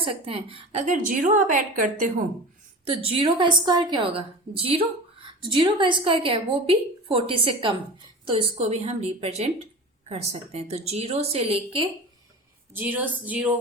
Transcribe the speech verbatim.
सकते हैं। अगर जीरो आप ऐड करते हो तो जीरो का स्क्वायर क्या होगा, जीरो। तो जीरो का स्क्वायर क्या है, वो भी फोर्टी से कम, तो इसको भी हम रिप्रेजेंट कर सकते हैं। तो जीरो से लेके जीरो जीरो